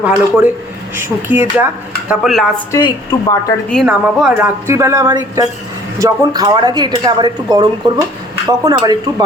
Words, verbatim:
ভালো করে শুকিয়ে যাক, তারপর লাস্টে একটু বাটার দিয়ে নামাবো। আর রাত্রিবেলা আবার একটা যখন খাওয়ার আগে এটাকে আবার একটু গরম করব, তখন আবার একটু